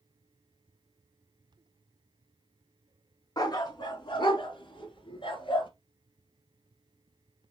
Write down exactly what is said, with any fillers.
(no speech)